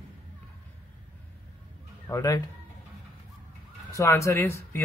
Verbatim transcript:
All right. So answer is P